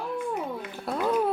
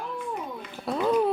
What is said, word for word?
Oh. Oh.